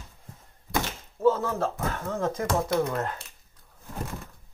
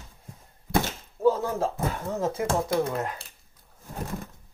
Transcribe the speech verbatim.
うわ、なんだなんだ、テープあったよこれ。